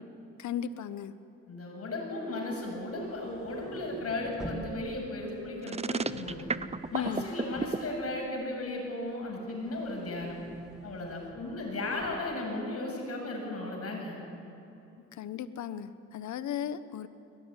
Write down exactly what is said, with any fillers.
கண்டிப்பாங்க. இந்த உடம்பும், மனசும் உடம்பு உடம்புல இருக்கிற அழுக்கு வந்து வெளிய போயிருது குளிக்கிறது குளிக்கும்போது. ம். மனசுக்குள்ள மனசுல இருக்கிற அழுக்கு எப்படி வெளிய போகும்? அது சின்ன ஒரு தியானம். அவ்வளோதான். ஒண்ணும் தியானம்னா நம்ம ஒண்ணும் யோசிக்காம இருக்கணும் அவ்வளோதாங்க. கண்டிப்பாங்க. அதாவது ஒரு